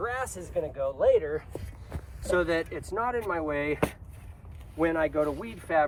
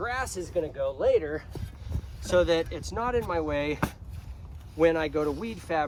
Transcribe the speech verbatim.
Grass is going to go later so that it's not in my way when I go to weed fab.